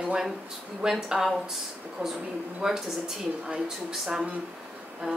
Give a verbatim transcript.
We went, we went out because we worked as a team. I took some